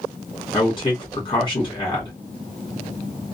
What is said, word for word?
I will take the precaution to add